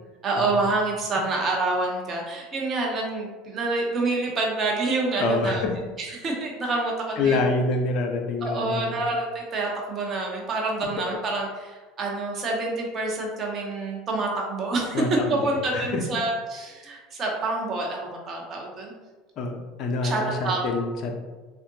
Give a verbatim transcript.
Oo, hangin sa naarawan ka. Yun nga lang na lumilipad lagi yung ano Oo. namin, nakamot ako Ang layo dito. ng nirarating Oo, namin. nararating tinatakbo namin pakiramdam namin parang ano seventy percent kaming tumatakbo Tumatakbo. papunta dun sa sa parang bola kung tawag tawag dun? Oh, ano ata Shuttle bang. shuttle sat